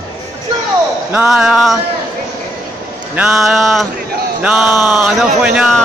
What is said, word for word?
Nada. Nada. No, no fue nada.